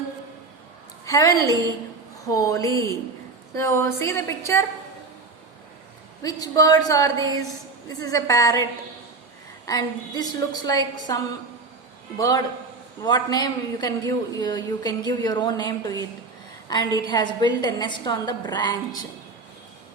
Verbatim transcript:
heavenly, holy. So see the picture. Which birds are these? This is a parrot, and this looks like some bird. What name you can give? You, you can give your own name to it, and it has built a nest on the branch.